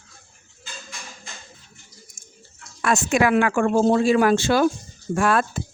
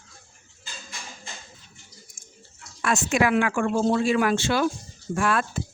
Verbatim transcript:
আজকে রান্না করব মুরগির মাংস, ভাত,